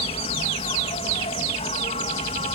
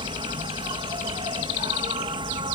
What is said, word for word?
(no speech)